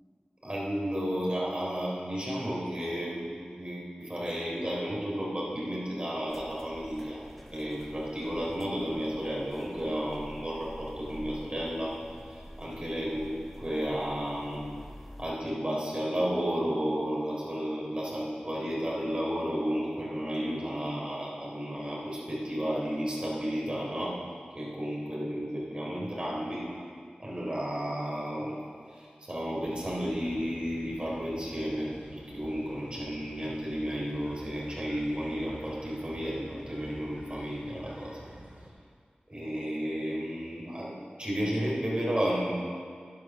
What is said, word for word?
Allora, diciamo che mi farei aiutare molto probabilmente da- dalla famiglia, e in particolar modo da mia sorella. Comunque ho un buon rapporto con mia sorella, anche lei comunque ha mm, alti e bassi al lavoro, la, sua- la saltuarietà del lavoro comunque non aiuta a- ad una prospettiva di stabilità, no? Che comunque cerchiamo entrambi. Allora stavamo pensando di, di- di farlo insieme, perché comunque non c'è niente di meglio se c'hai buoni rapporti in famiglia, ti parte meglio in famiglia la cosa. E, mm, a- ci piacerebbe però